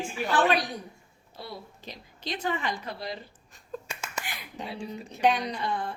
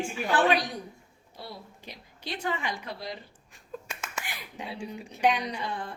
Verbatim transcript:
How are you? Oh, okay. के छ हाल खबर? Then, then uh,